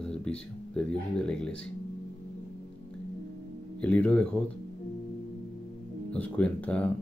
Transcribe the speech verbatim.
servicio de Dios y de la Iglesia. El libro de Job nos cuenta